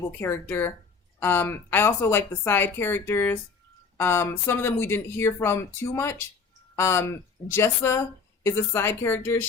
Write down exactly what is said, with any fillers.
character. Um, I also like the side characters. Um, some of them we didn't hear from too much. Um, Jessa is a side character.